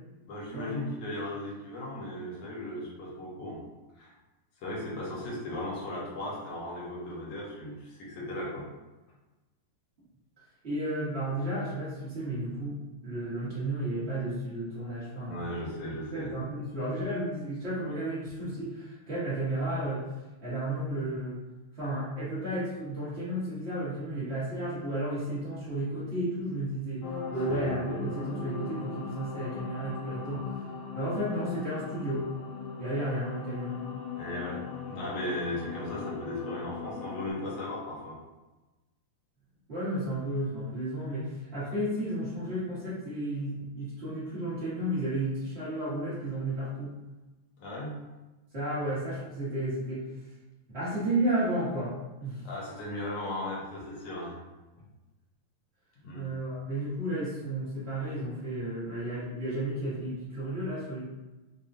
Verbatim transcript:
Bah, j'imagine qu'il doit y avoir des équivalents, mais c'est vrai que je suis pas trop au courant. C'est vrai que c'est pas sorcier, c'était vraiment sur la trois, c'était un rendez-vous hebdomadaire, tu, tu sais que c'était là, quoi. Et euh, bah, déjà, je sais pas si tu sais, mais du coup, le, dans le camion, il n'y avait pas de studio de tournage. Enfin, Ouais, je sais, je ça, c'est sais. un peu déçu. Alors déjà, même, c'est chaque fois qu'on regarde l'émission aussi, quand même, la caméra, euh, elle a un angle... euh, Enfin, elle peut pas être dans le camion, c'est bizarre, le camion, il est pas assez large, ou alors il s'étend sur les côtés et tout. Je me disais, ah ouais, il s'étend sur les côtés pour qu'il puisse installer la caméra et tout là-dedans. Mais en fait, non, c'était un studio. Il n'y avait rien dans le camion. Et ouais. Ah, mais des trucs comme ça, ça peut disparaître en France, on veut même pas savoir parfois. Ouais, mais c'est un peu, c'est un peu décevant. Mais après, tu sais, ils ont changé le concept et ils, ils se tournaient plus dans le camion, mais ils avaient des petits chariots à roulettes qu'ils emmenaient partout. Ah ouais? Ça, ouais, ça, je trouve que c'était, c'était, ah, c'était mieux avant, quoi. Ah, c'était mieux avant, hein, ouais, ça c'est sûr, hein. Hmm. Euh, ouais. Mais du coup, là, ils se sont séparés, ils ont fait, euh, bah, il y a, il y a Jamie qui a fait Épicurieux, là, sur